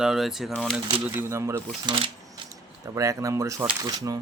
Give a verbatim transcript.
দেওয়া রয়েছে এখানে অনেকগুলো দুই নম্বরের প্রশ্ন, তারপরে এক নম্বরের শর্ট প্রশ্ন।